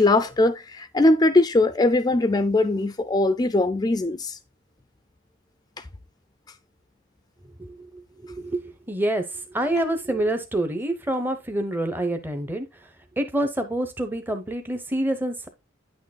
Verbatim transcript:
laughter, and I'm pretty sure everyone remembered me for all the wrong reasons. Yes, I have a similar story from a funeral I attended. It was supposed to be completely serious and